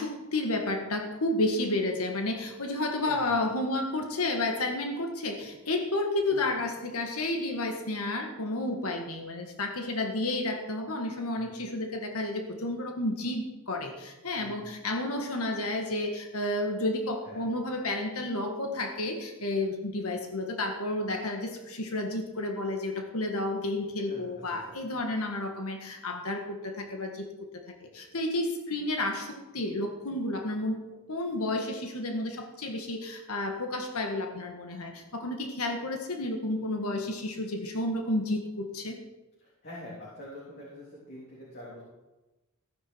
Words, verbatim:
শক্তির ব্যাপারটা খুব বেশি বেড়ে যায়। মানে ওই যে হয়তোবা আ একদম। হোমওয়ার্ক করছে বা অ্যাসাইনমেন্ট করছে। এরপর কিন্তু তার কাছ থেকে আর সেই ডিভাইস নেয়ার কোনো উপায় নেই। মানে তাকে সেটা দিয়েই রাখতে হবে। অনেক সময় অনেক শিশুদেরকে দেখা যায় যে প্রচন্ড রকম জিদ করে। হ্যাঁ? এবং এমনও শোনা যায় যে আ যদি ক হ্যাঁ। কোনোভাবে প্যারেন্টাল লক ও থাকে এ ডিভাইস গুলোতে তারপরও দেখা যায় যে শিশুরা জিদ করে বলে যে, "ওটা খুলে দাও, গেম খেলবো" হ্যাঁ, বা বুঝতে এই পেরেছি। ধরনের নানা রকমের আবদার করতে থাকে বা জিদ করতে থাকে। তো এই যে স্ক্রিনের আসক্তির লক্ষণগুলো আপনার মন কোন বয়সের শিশুদের মধ্যে সবচেয়ে বেশি আ প্রকাশ পায় বলে আপনার মনে হয়? কখনো কি খেয়াল করেছেন এরকম কোন বয়সী শিশু যে ভীষণ রকম জিদ করছে? হ্যাঁ, হ্যাঁ, বাচ্চারা যখন দেখা যাচ্ছে তিন থেকে চার বছর